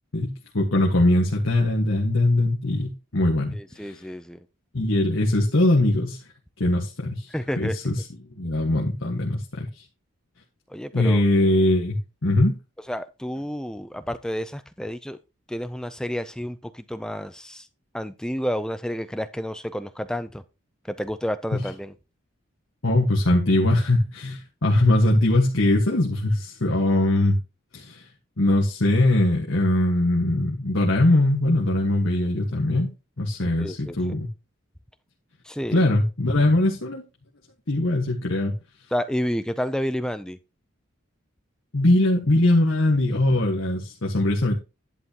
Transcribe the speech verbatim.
Y cuando comienza, taran, dan, dan, dan, y muy bueno. Sí, sí, sí, sí. Y el, eso es todo, amigos. Qué nostalgia. Eso sí, me da un montón de nostalgia. Oye, pero, Eh, ujú. o sea, tú, aparte de esas que te he dicho, ¿tienes una serie así un poquito más antigua o una serie que creas que no se conozca tanto, que te guste bastante también? Oh, pues antigua. Ah, más antiguas que esas, pues. um, no sé. um, Doraemon. Bueno, Doraemon veía yo también. No sé Sí, si sí, sí. tú. Sí. Claro, Doraemon es una de las antiguas, yo creo. Ta- Y vi, ¿qué tal de Billy Mandy? Bill- William Mandy. Oh, las, las sombrías